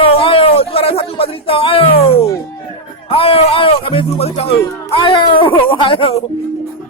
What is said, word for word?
ayo, juara satu Mas Risto, ayo. Ayo, ayo, kami semua Mas Risto. Ayo, ayo.